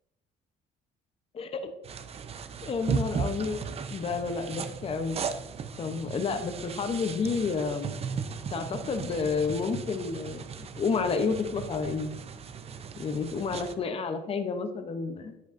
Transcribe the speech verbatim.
شكرًا أوي. لا، لا، لأ، ضحك أوي. طب لأ، بس الحرب دي آه، تعتقد آه، ممكن تقوم على إيه وتخلص على إيه؟ يعني تقوم على خناقة على حاجة مثلًا